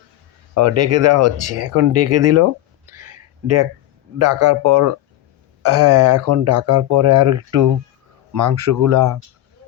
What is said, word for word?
ও ডেকে দেওয়া হচ্ছে, এখন ডেকে দিল। ডেক ডাকার পর হ্যাঁ এখন ডাকার পরে আর একটু মাংসগুলা